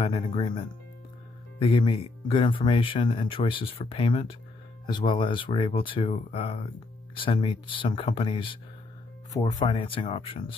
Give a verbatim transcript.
an agreement. They gave me good information and choices for payment, as well as were able to uh, send me some companies for financing options.